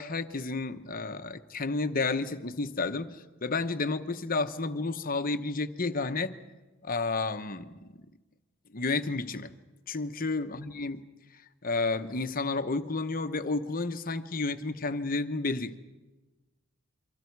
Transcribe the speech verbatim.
herkesin eee, kendini değerli hissetmesini isterdim ve bence demokrasi de aslında bunu sağlayabilecek yegane emm, yönetim biçimi. Çünkü hani eee, insanlar oy kullanıyor ve oy kullanınca sanki yönetimi kendilerinin belli